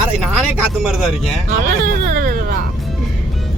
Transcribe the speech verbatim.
நானே காத்து மாதிரி தான் இருக்கேன்.